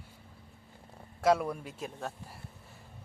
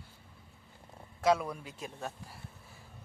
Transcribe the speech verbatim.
कालवण बी केलं जातं.